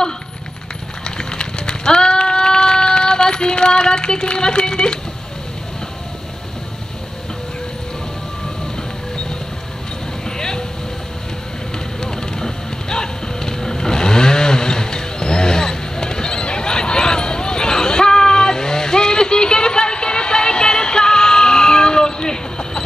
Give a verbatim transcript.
あー、マシンは上がってくれませんでした。